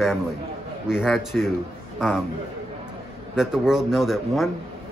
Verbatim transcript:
family. We had to um, let the world know that one,